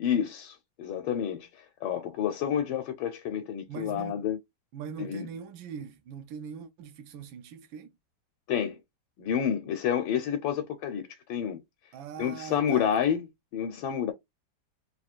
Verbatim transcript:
Isso, exatamente. A população mundial foi praticamente Mas não, aniquilada. mas não tem nenhum de, não tem nenhum de ficção científica aí? Tem. Vi um. Esse é, um- esse é de pós-apocalíptico. Tem um. Tem um de Ah, tá. samurai. Tem um de samurai